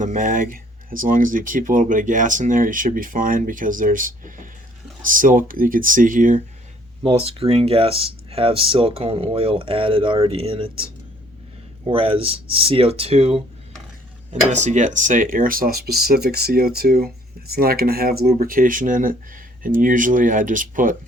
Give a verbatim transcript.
the mag. As long as you keep a little bit of gas in there, you should be fine, because there's silk. You can see here, most green gas have silicone oil added already in it, whereas C O two, unless you get, say, airsoft specific C O two, it's not going to have lubrication in it. And usually I just put